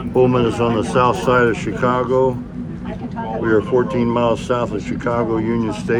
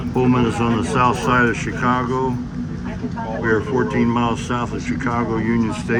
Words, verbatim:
Pullman is on the south side of Chicago. We are fourteen miles south of Chicago, Union Station.